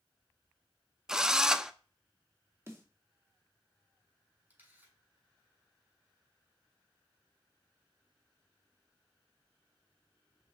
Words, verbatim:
(no speech)